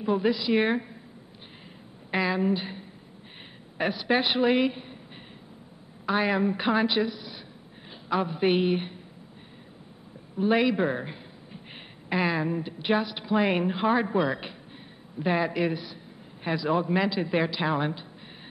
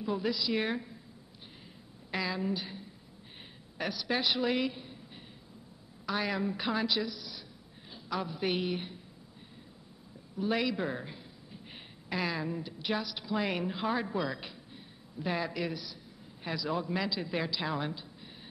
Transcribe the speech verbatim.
people this year, and especially I am conscious of the labor and just plain hard work that is has augmented their talent